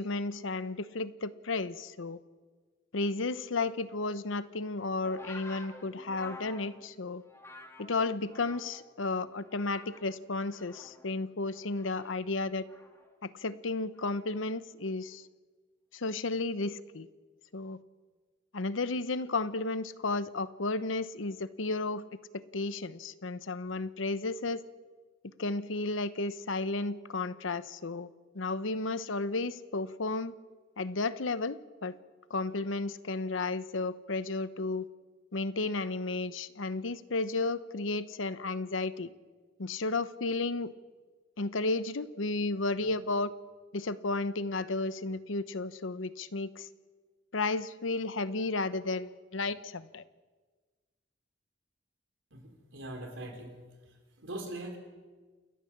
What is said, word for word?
arguments and deflect the praise. So, praises like it was nothing or anyone could have done it. So, it all becomes uh, automatic responses, reinforcing the idea that accepting compliments is socially risky. So, another reason compliments cause awkwardness is the fear of expectations. When someone praises us, it can feel like a silent contrast. So, now we must always perform at that level, but compliments can raise the pressure to maintain an image, and this pressure creates an anxiety. Instead of feeling encouraged, we worry about disappointing others in the future, so which makes praise feel heavy rather than light sometimes. Yeah, definitely. Those layered